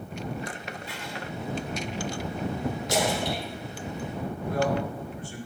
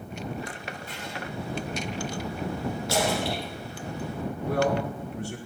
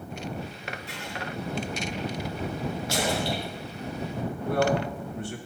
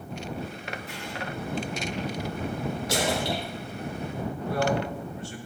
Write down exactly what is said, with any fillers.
We'll resume.